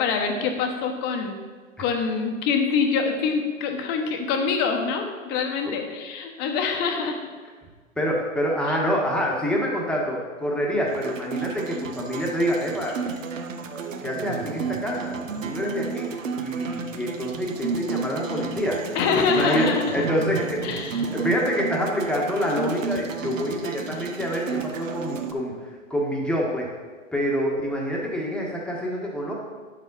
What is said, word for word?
para ver qué pasó con, con quién sí yo, sí, con, con, conmigo, ¿no? Realmente. O sea... Pero, pero, ah, no, ajá, sígueme contando, correrías, pero imagínate que tu familia te diga, Eva, ¿qué haces aquí en esta casa? Vives de aquí. Y, y entonces intenten llamar a la policía. Entonces, fíjate que estás aplicando la lógica de yo voy inmediatamente a ver qué pasó con, con, con mi yo, pues. Pero imagínate que llegues a esa casa y no te conozco.